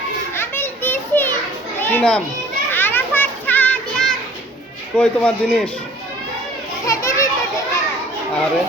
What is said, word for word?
কি নাম? কই তোমার জিনিস? আরে